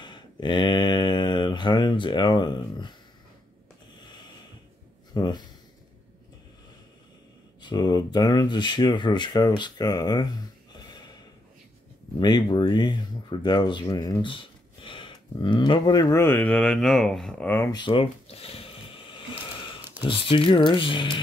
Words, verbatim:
And Hines Allen. Huh. So Diamonds of Shield for Chicago Sky. Mabry for Dallas Wings. Nobody really that I know. Um, so let's do yours.